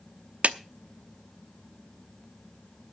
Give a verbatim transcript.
(no speech)